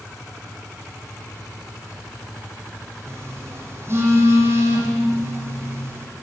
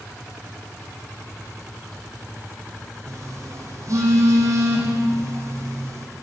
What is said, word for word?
(no speech)